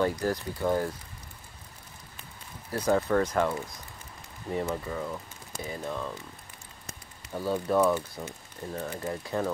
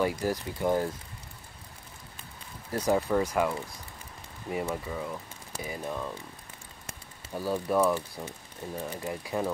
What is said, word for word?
like this because this is our first house, me and my girl, and um, I love dogs, and uh, I got a kennel.